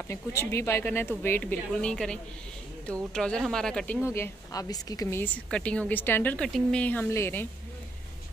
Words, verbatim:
आपने कुछ भी बाय करना है तो वेट बिल्कुल नहीं करें। तो ट्राउज़र हमारा कटिंग हो गया, अब इसकी कमीज़ कटिंग होगी। स्टैंडर्ड कटिंग में हम ले रहे हैं